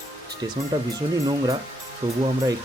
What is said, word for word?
স্টেশনটা ভীষণই নোংরা, তবুও আমরা